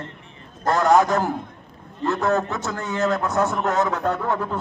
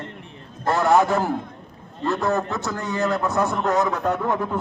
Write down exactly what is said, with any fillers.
और आज हम ये तो कुछ नहीं है, मैं प्रशासन को और बता दूं, अभी तो